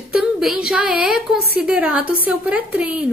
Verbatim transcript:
também já é considerado seu pré-treino.